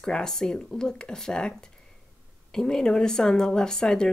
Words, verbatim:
grassy look effect. You may notice on the left side there's